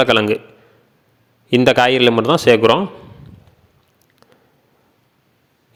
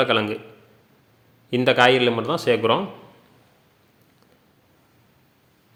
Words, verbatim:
கிழங்கு இந்த காய்கறியில் மட்டும் தான் சேர்க்குறோம்.